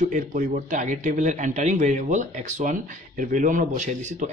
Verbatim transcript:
এর পরিবর্তে আগে টেবিলের এন্টারিং ভেরিয়েবল এক্স ওয়ান এর ভ্যালু আমরা বসিয়ে দিছি। তো